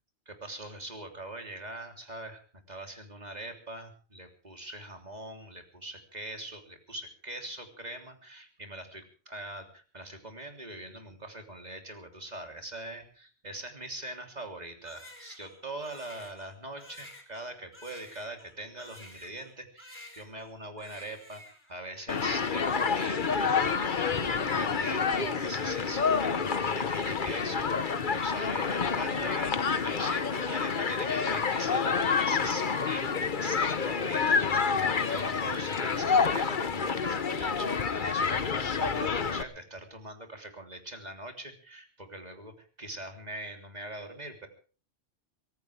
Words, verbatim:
¿Qué pasó, Jesús? Acabo de llegar, ¿sabes? Me estaba haciendo una arepa, le puse jamón, le puse queso, le puse queso, crema y me la estoy, ah, me la estoy comiendo y bebiéndome un café con leche porque tú sabes, esa es, esa es mi cena favorita. Yo todas la- las noches, cada que puedo y cada que tenga los ingredientes, yo me hago una buena arepa, a veces le pongo aguacate, a veces sencilla, tiene queso, no sabe, me encanta. Pero siempre que una arepa tiene que llevar ese, ese sonido, ese ruido, digamos, cuando se lanza la arepa con un café con leche. Eso es mi contraproducente, estar tomando café con leche en la noche, porque luego quizás me, no me haga dormir,